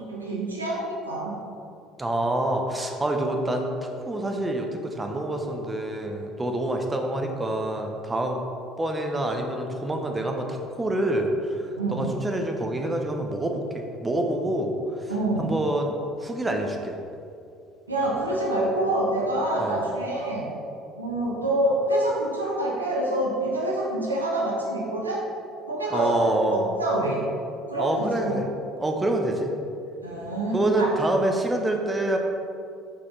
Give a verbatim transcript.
여기 취향이니까. 아, 아니, 너, 난 타코 사실 여태껏 잘 안 먹어봤었는데, 너 너무 맛있다고 하니까, 다음번이나 아니면 조만간 내가 한번 타코를, 너가 응. 추천해준 거기 해가지고 한번 먹어볼게. 먹어보고, 어. 한번 후기를 알려줄게. 야, 그러지 말고 내가 어, 나중에 어, 너 회사 근처로 갈게. 그래서 니네 회사 근처에 하나 맛집이 있거든? 거기 어, 가서 한번 먹자, 어, 우리. 그러면 어, 그래, 되지. 그래. 어, 그러면 되지. 그거는 아, 다음에 시간 될 때